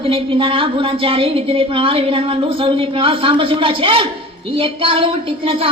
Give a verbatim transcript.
నేర్పిందానా గుణాచారి విద్య నేర్పిన వినను సాంబశివుడా ఈ ఎక్కాలను పుట్టించిన